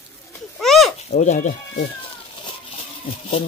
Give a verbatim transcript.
Ôi trời trời. Con